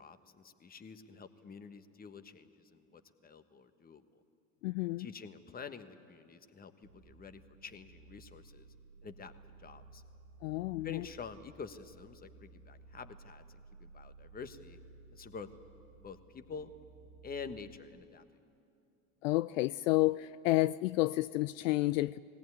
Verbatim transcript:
crops and species can help communities deal with changes in what's available or doable. Hmm. Teaching and planning in the communities can help people get ready for changing resources and adapt to jobs. Oh, Creating nice. strong ecosystems like bringing back habitats and keeping biodiversity can support both people and nature in adapting. Okay, so as ecosystems change and